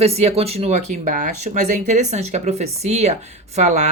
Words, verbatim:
profecia continua aqui embaixo, mas é interessante que a profecia fala